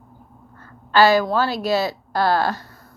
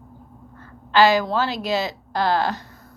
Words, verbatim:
I want to get uh